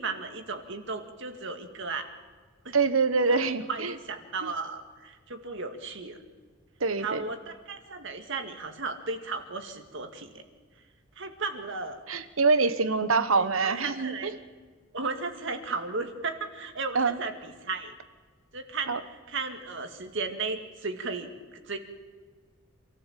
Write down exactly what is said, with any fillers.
满了一种运动就只有一个啊。对对对对，突然想到了，就不有趣了。对, 对。好，我大概算了一下，你好像有对超过十多题耶，太棒了。因为你形容到好吗？我们下次来讨论，哎，我们下次来比赛，嗯、就是看看呃时间内谁可以最。